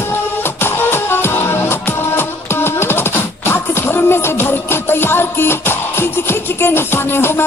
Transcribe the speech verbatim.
आंख सुर में से भर के तैयार की, खींच खींच के निशाने हो मैं